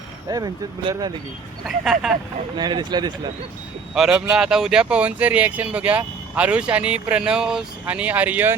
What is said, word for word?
ए भंचत blur झाले की नाही दिसला दिसला औरबला. आता उद्या पवनचं रिॲक्शन बघा. आरुष आणि प्रणव आणि आर्यन